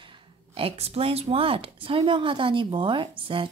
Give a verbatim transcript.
explains what? 설명하다니 뭘? said